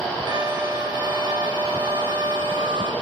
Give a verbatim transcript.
(no speech)